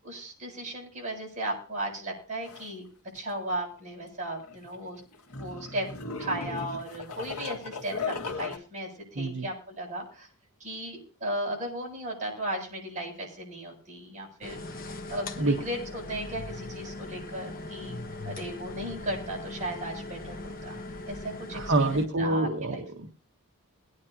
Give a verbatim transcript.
उस डिसीजन की वजह से आपको आज लगता है कि अच्छा हुआ आपने वैसा यू नो वो वो स्टेप उठाया? और कोई भी ऐसे स्टेप्स आपकी लाइफ में ऐसे थे कि जी। आपको लगा कि अ, अगर वो नहीं होता तो आज मेरी लाइफ ऐसे नहीं होती? या फिर बिल्कुल। रिग्रेट्स होते हैं क्या किसी चीज को लेकर कि अरे वो नहीं करता तो शायद आज बेटर होता? ऐसा कुछ हाँ, एक्सपीरियंस देखो रहा आपके लाइफ में?